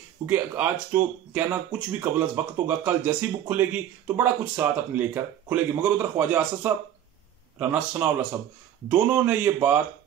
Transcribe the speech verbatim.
क्योंकि आज तो क्या ना कुछ भी कबल अज वक्त होगा, कल जैसी बुक खुलेगी तो बड़ा कुछ साथ अपने लेकर खुलेगी। मगर उधर ख्वाजा आसिफ साहब, राना सनाउल्लाह साहब, दोनों ने ये बात